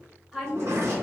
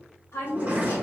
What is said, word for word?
Hadi.